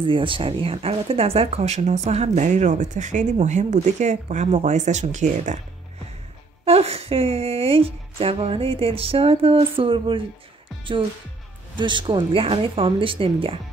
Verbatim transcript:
زیاد شبیهن. البته در نظر کارشناسا هم در این رابطه خیلی مهم بوده که با هم مقایسهشون کردن. آخه جوانه دلشاد و سربور جو جوشکن دیگه همه فامیلش نمیگن.